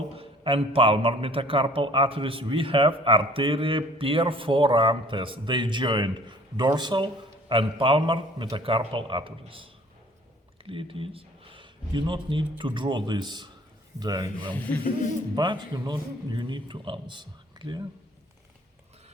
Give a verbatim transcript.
and palmar metacarpal arteries, we have arteriae perforantes. They join dorsal and palmar metacarpal arteries. Clear it is. You don't need to draw this diagram, but you, not, you need to answer. Clear?